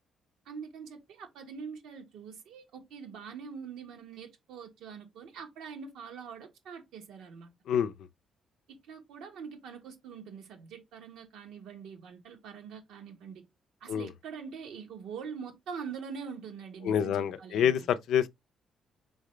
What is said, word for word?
అందుకని చెప్పి ఆ పది నిమిషాలు చూసి ఓకే. ఇది బానే ఉంది. మనం నేర్చుకోవచ్చు అనుకోని అప్పుడు ఆయన్ని ఫాలో అవ్వడం స్టార్ట్ చేశారనమాట. హుహు. ఇట్లా కూడా మనకి పనికొస్తూ ఉంటుంది. సబ్జెక్ట్ పరంగా కానివ్వండి, వంటల పరంగా కానివ్వండి. హ్మ్. అసలెక్కడంటే ఇక వరల్డ్ మొత్తం అందులోనే ఉంటుందండి నిజం నిజంగా. చెప్పాలి ఏది అంటే. సెర్చ్ చేసి